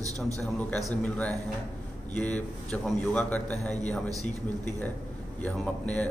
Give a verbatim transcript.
System से हम लोग कैसे मिल रहे हैं, ये जब हम योगा करते हैं ये हमें सीख मिलती है। ये हम अपने